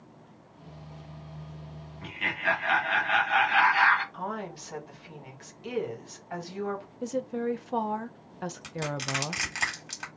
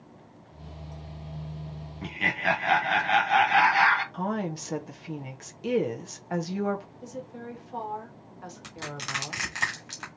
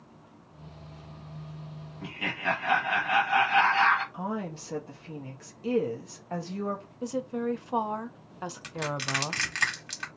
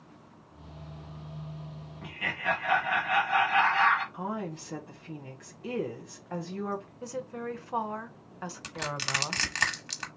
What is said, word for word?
"Time," said the Phoenix, "is as you are—" "Is it very far?" asked Arabella.